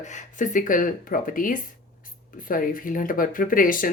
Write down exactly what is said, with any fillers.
physical properties. Sorry if you learned about preparation.